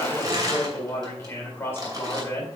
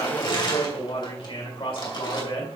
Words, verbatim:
Pour the watering can across the flower bed.